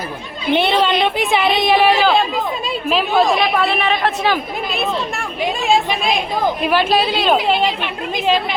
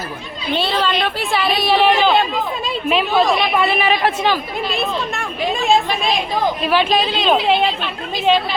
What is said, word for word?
మీరు one rupee sari ఇవ్వలేదు. మేము పొద్దున పదిన్నరకు వచ్చినాం, ఇవ్వట్లేదు మీరు.